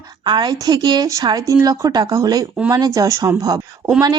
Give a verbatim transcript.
আড়াই থেকে সাড়ে তিন লক্ষ টাকা হলেই ওমানে যাওয়া সম্ভব। ওমানে